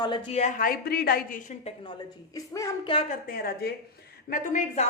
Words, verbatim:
Technology है hybridisation technology. इसमें हम क्या करते हैं राजे, मैं तुम्हें एग्जाम्पल